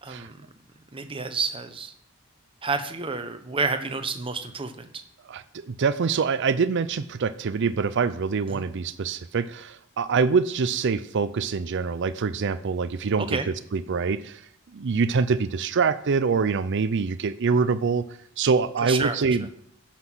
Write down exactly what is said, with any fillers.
um, maybe has has had for you, or where have you noticed the most improvement? Uh, d- definitely. So I, I did mention productivity, but if I really want to Mhm. be specific, I I would just say focus in general. Like for example, like if you don't get good Okay. sleep, right, you tend to be distracted, or you know maybe you get irritable. So For I would sure. For say sure.